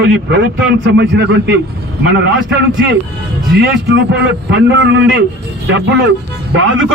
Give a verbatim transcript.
ఈ ప్రభుత్వానికి సంబంధించినటువంటి మన రాష్ట్రం నుంచి జిఎస్టీ రూపంలో పన్నుల నుండి డబ్బులు బాదుకు